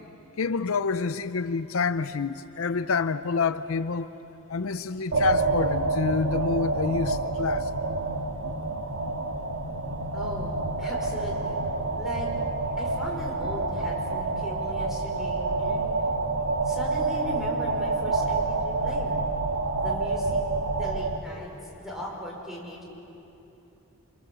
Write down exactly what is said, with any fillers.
Cable drawers are secretly time machines. Every time I pull out a cable, I'm instantly transported to the moment I used it last. Oh, absolutely. Like, I found an old headphone cable yesterday and suddenly remembered my first M P three player. The music, the late nights, the awkward teenage.